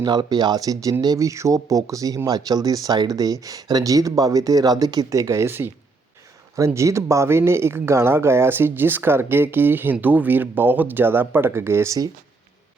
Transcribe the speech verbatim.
ਨਾਲ ਪਿਆ ਸੀ। ਜਿੰਨੇ ਵੀ ਸ਼ੋਅ ਬੁੱਕ ਸੀ ਹਿਮਾਚਲ ਦੀ ਸਾਈਡ ਦੇ ਰਣਜੀਤ ਬਾਵੇ 'ਤੇ ਰੱਦ ਕੀਤੇ ਗਏ ਸੀ। ਰਣਜੀਤ ਬਾਵੇ ਨੇ ਇੱਕ ਗਾਣਾ ਗਾਇਆ ਸੀ ਜਿਸ ਕਰਕੇ ਕਿ ਹਿੰਦੂ ਵੀਰ ਬਹੁਤ ਜ਼ਿਆਦਾ ਭੜਕ ਗਏ ਸੀ।